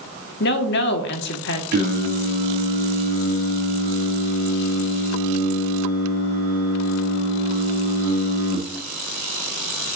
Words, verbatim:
No, no, answered Peck.